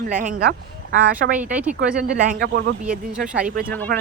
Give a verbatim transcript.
লেহেঙ্গা। সবাই এটাই ঠিক করেছিলাম যে লেহেঙ্গা পরবো, বিয়ের দিন সব শাড়ি পরেছিলাম, ওখানে